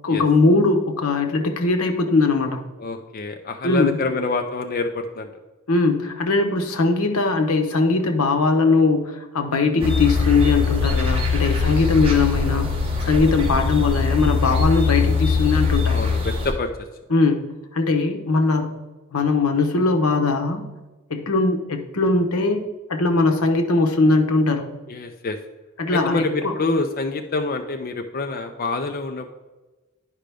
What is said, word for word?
ఒక yes. Mood ఒక ఎట్లంటే క్రియేట్ అయిపోతుందనమాట. ఓకే. హ్మ్. ఆహ్లాదకరమైన వాతావరణం ఏర్పడుతుందంటారు. హ్మ్. అట్లనే ఇప్పుడు సంగీత అంటే సంగీత భావాలను ఆహ్, బయటికి తీస్తుంది అంటుంటారు గదా! అంటే సంగీతం వినడమైనా, సంగీతం పాడడం వల్లైనా మన భావాలను బయటికి తీస్తుంది అంటుంటారు. అవును. వ్యక్తపరచొచ్చు. హ్మ్. అంటే మన మన మనసులో బాధ ఎట్లుం ఎట్లుంటే అట్లా మన సంగీతం వస్తుందంటుంటారు. యెస్. యెస్. అట్లా అయితే మరి ఎక్కువ మీరిప్పుడు సంగీతం అంటే మీరెప్పుడైనా బాధలో ఉన్నప్పుడు